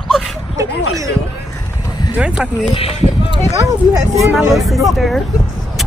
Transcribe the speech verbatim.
You ain't talking to me. Hey, I hope you had this is my little sister.